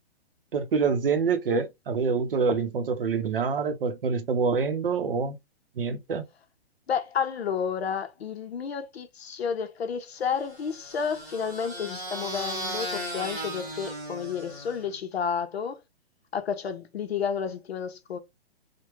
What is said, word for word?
Per quelle aziende che avevi avuto l'incontro preliminare, qualcosa si sta muovendo o niente? Beh, allora, il mio tizio del career service finalmente si sta muovendo, forse anche perché, come dire, sollecitato, a cui ci ho litigato la settimana scorsa.